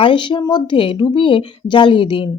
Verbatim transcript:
পায়েসের মধ্যে ডুবিয়ে জ্বালিয়ে দিন।